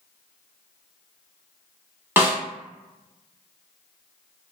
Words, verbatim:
(no speech)